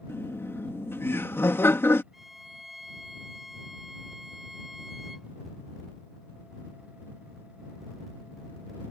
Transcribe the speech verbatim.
Ja.